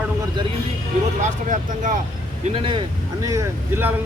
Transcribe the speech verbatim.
జరిగింది. ఈరోజు రాష్ట్ర వ్యాప్తంగా నిన్ననే అన్ని జిల్లాలలో